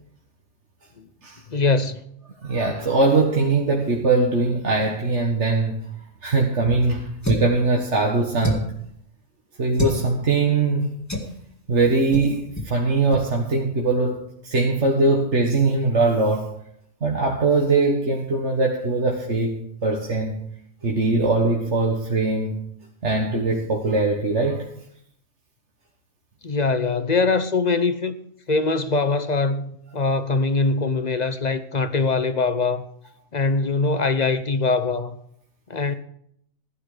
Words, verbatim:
Yes. Yeah, so always thinking that people doing I I T and then coming becoming a sadhu sant. So it was something very funny or something people were saying for they were praising him a lot. But afterwards they came to know that he was a fake person. He did all it for fame and to get popularity, right? Yeah, yeah. There are so many f famous Babas are uh, coming in Kumbh Melas like Kante Wale Baba and you know I I T Baba and